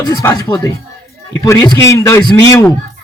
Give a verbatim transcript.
espaço de poder. E por isso que em dois mil